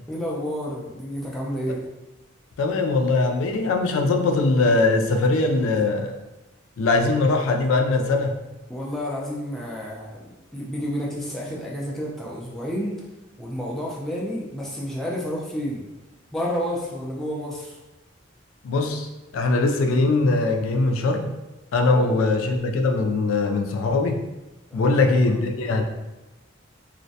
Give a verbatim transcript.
ايه الاخبار دنيتك عامله ايه؟ تمام والله يا عم، ايه يا عم، مش هنظبط ال- السفرية اللي اللي عايزين نروحها دي بقالنا سنة. والله العظيم آه، بيني وبينك لسه اخد اجازه كده بتاع اسبوعين، والموضوع في بالي بس مش عارف اروح فين، بره مصر ولا جوه مصر؟ بص، احنا لسه جايين جايين من شرم، انا اه. وشلة كده من من صحابي. بقول لك اه. ايه الدنيا.